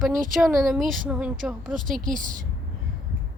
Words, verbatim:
Типа нічого не намішаного, нічого, просто якісь